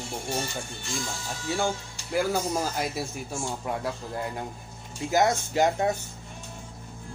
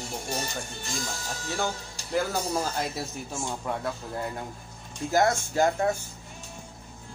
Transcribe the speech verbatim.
buong kadiliman. At you know, meron ako mga items dito, mga products, kagaya ng bigas, gatas,